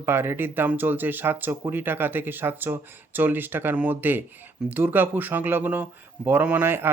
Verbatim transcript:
বা রেডির দাম চলছে সাতশো কুড়ি টাকা থেকে সাতশো চল্লিশ টাকার মধ্যে। দুর্গাপুর সংলগ্ন বড়মানায়